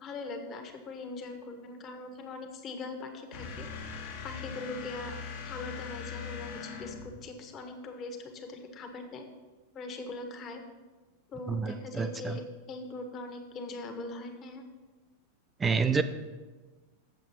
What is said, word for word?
ভালোই লাগবে। আশা করি এনজয় করবেন। কারণ ওখানে অনেক সিগাল পাখি থাকে। পাখিগুলোকে আ খাবার দেওয়া যায়। ওরা হচ্ছে বিস্কুট, চিপস অনেক টুরিস্ট হচ্ছে ওদেরকে খাবার দেয়। ওরা সেগুলো খায়। তো ও দেখা আচ্ছা, যায় যে আচ্ছা। এই ট্যুরটা অনেক এনজয়েবল হয়। হ্যাঁ। হ্যাঁ, এনজয়